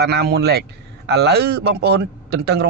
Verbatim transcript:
nam môn lệch à lấy bom ôn chân chân